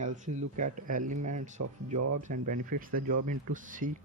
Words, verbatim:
Analysis look at elements of jobs and benefits the job into six